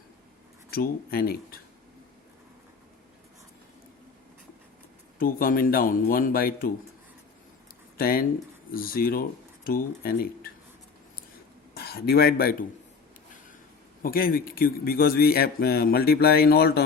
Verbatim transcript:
two and eight. two coming down, one by two, ten, zero, two and eight. Divide by two. Okay, we, because we uh, multiply in all terms.